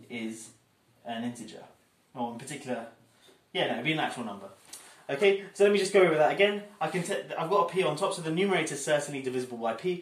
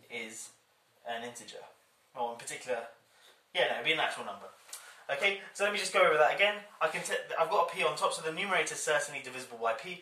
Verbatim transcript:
is an integer, or in particular, yeah, no, it'd be an actual number. Okay, so let me just go over that again. I can t I've got a p on top, so the numerator is certainly divisible by p.